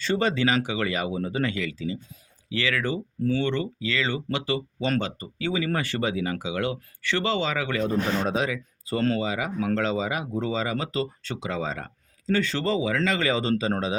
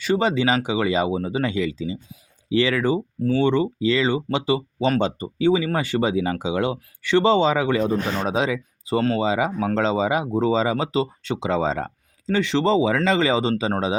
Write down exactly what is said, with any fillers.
ಶುಭ ದಿನಾಂಕಗಳು ಯಾವುವು ಅನ್ನೋದನ್ನು ಹೇಳ್ತೀನಿ. ಎರಡು, ಮೂರು, ಏಳು ಮತ್ತು ಒಂಬತ್ತು ಇವು ನಿಮ್ಮ ಶುಭ ದಿನಾಂಕಗಳು. ಶುಭ ವಾರಗಳು ಯಾವುದು ಅಂತ ನೋಡೋದಾದರೆ ಸೋಮವಾರ, ಮಂಗಳವಾರ, ಗುರುವಾರ ಮತ್ತು ಶುಕ್ರವಾರ. ಇನ್ನು ಶುಭ ವರ್ಣಗಳು ಯಾವುದು ಅಂತ ನೋಡೋದಾದರೆ